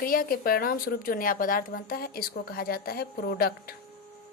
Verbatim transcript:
क्रिया के परिणाम स्वरूप जो नया पदार्थ बनता है इसको कहा जाता है प्रोडक्ट।